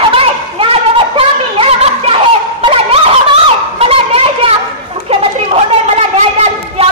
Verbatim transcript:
न्याय व्यवस्था आम्ही न्याय मागचे आहे. मला न्याय हवाय, मला न्याय द्या मुख्यमंत्री महोदय, मला न्याय द्या.